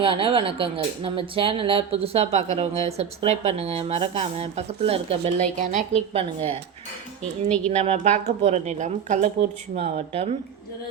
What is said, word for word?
வணக்கங்கள். நம்ம சேனலை புதுசாக பார்க்குறவங்க சப்ஸ்கிரைப் பண்ணுங்கள், மறக்காமல் பக்கத்தில் இருக்க பெல் ஐக்கானை கிளிக் பண்ணுங்கள். இன்றைக்கி நம்ம பார்க்க போகிற நிலம் கள்ளக்குறிச்சி மாவட்டம்